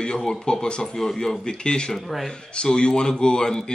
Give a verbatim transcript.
your whole purpose of your, your vacation. Right. So you want to go and